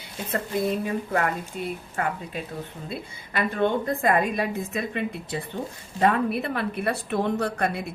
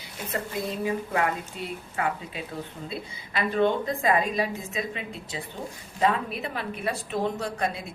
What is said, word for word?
It's a premium quality fabric అయితే వస్తుంది. And throughout the sari ఇలా డిజిటల్ ప్రింట్ ఇచ్చేస్తూ దాని మీద మనకి ఇలా స్టోన్ వర్క్ అనేది